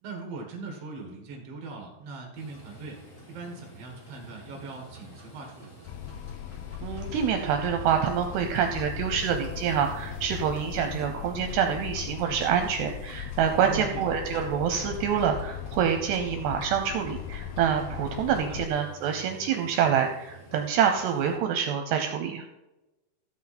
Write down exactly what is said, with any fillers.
那如果真的说有零件丢掉了，那店面团队一般怎么样去判断要不要紧急化处理？嗯，地面团队的话，他们会看这个丢失的零件哈，是否影响这个空间站的运行或者是安全。那关键部位的这个螺丝丢了，会建议马上处理。那普通的零件呢，则先记录下来，等下次维护的时候再处理。